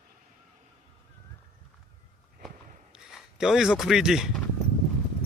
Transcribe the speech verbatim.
ਕਿਉਂ ਜੀ ਸੁਖਪ੍ਰੀਤ ਜੀ?